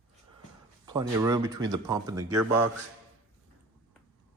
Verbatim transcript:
Plenty of room between the pump and the gearbox.